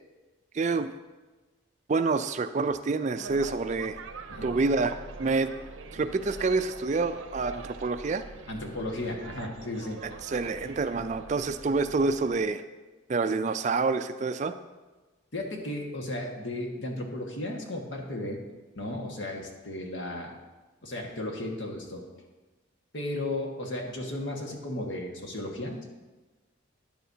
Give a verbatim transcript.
Qué buenos recuerdos tienes, eh, sobre tu vida. ¿Me repites que habías estudiado antropología? Antropología, ajá, sí, sí. Excelente, hermano. Entonces, ¿tú ves todo eso de, de los dinosaurios y todo eso? Fíjate que, o sea, de, de antropología es como parte de, ¿no? O sea, este, la, o sea, arqueología y todo esto. Pero, o sea, yo soy más así como de sociología.